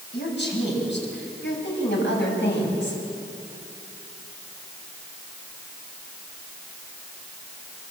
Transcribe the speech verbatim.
You're changed. You're thinking of other things.